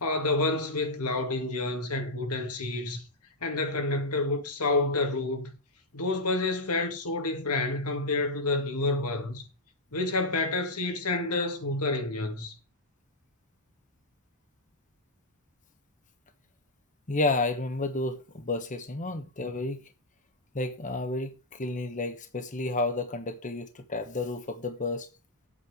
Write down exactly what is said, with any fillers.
uh, the ones with loud engines and wooden seats, and the conductor would shout the route. Those buses felt so different compared to the newer ones, which have better seats and uh, smoother engines. Yeah, I remember those buses. You know, they're very like uh, very clean. Like especially how the conductor used to tap the roof of the bus